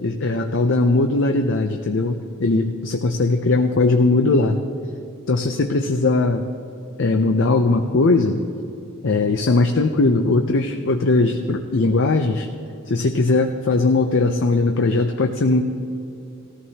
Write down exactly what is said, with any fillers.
É a tal da modularidade, entendeu? Ele, você consegue criar um código modular. Então, se você precisar é, mudar alguma coisa, é, isso é mais tranquilo. Outras, outras linguagens, se você quiser fazer uma alteração ali no projeto, pode ser um,